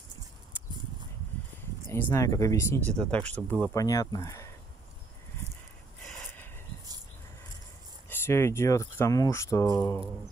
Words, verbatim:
Я не знаю, как объяснить это так, чтобы было понятно. Все идет к тому, что